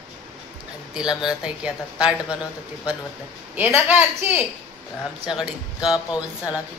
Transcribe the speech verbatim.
आणि तिला म्हणत आहे की आता ताट बनवत ती बनवत नाही. ये ना का आरची. आमच्याकडे इतका पाऊस झाला की